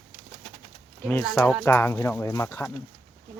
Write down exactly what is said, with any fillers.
มีเสากลางพี่น้องเลยมาขัน